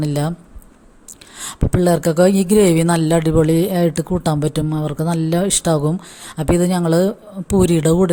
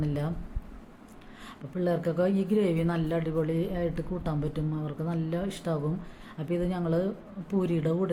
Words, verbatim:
ഇല്ല. അപ്പോൾ പിള്ളേർക്കൊക്കെ ഈ ഗ്രേവി നല്ല അടിപൊളി ആയിട്ട് കൂട്ടാൻ പറ്റും, അവർക്ക് നല്ല ഇഷ്ടമാകും. അപ്പോൾ ഇത് ഞങ്ങൾ പൂരിയുടെ കൂടെ